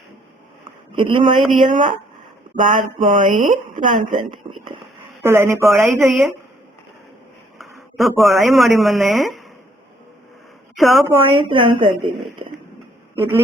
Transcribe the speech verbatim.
કેટલી મળી રિયલમાં? બાર પોઈન્ટ ત્રણ સેન્ટીમીટર. ચલો એની પહોળાઈ જોઈએ તો પહોળાઈ મળી મને છ પોઈન્ટ ત્રણ સેન્ટીમીટર. કેટલી?